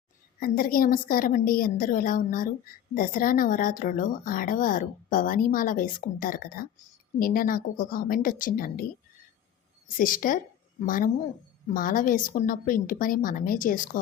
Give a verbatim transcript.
అందరికీ నమస్కారం అండి. అందరూ ఎలా ఉన్నారు? దసరా నవరాత్రుల్లో ఆడవారు భవానీమాల వేసుకుంటారు కదా. నిన్న నాకు ఒక కామెంట్ వచ్చిందండి, సిస్టర్ మనము మాల వేసుకున్నప్పుడు ఇంటి పని మనమే చేసుకోవాలి